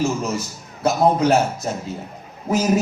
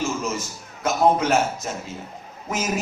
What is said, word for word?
lulus, gak mau belajar dia. Wiri